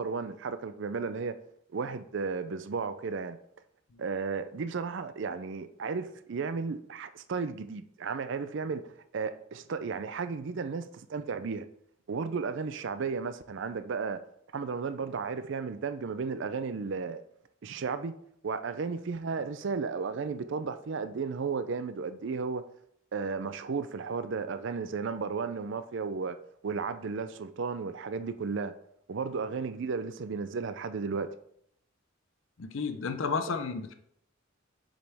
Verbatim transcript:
واحد الحركه اللي بيعملها اللي هي واحد آه، بصباعه كده يعني. آه، دي بصراحه يعني عارف يعمل ح- ستايل جديد، عامل عارف يعمل آه، است- يعني حاجه جديده الناس تستمتع بيها. وبرضه الاغاني الشعبيه مثلا عندك بقى محمد رمضان برضه عارف يعمل دمج ما بين الاغاني ال- الشعبي واغاني فيها رساله، او اغاني بتوضح فيها قد ايه ان هو جامد وقد ايه هو آه، مشهور في الحوار ده. اغاني زي نمبر واحد ومافيا و- والعبد الله السلطان والحاجات دي كلها، وبرضه اغاني جديده لسه بينزلها لحد دلوقتي. اكيد انت مثلا